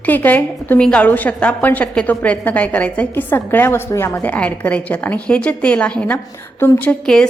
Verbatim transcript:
ठीक आहे, तुम्ही गाळू शकता, पण शक्यतो प्रयत्न काय करायचा आहे की सगळ्या वस्तू यामध्ये ॲड करायच्या आहेत. आणि हे जे तेल आहे ना, तुमचे केस